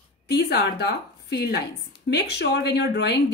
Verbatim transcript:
These are the field lines. Make sure when you're drawing